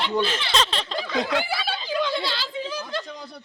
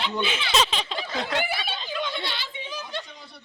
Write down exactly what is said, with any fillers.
কি বলে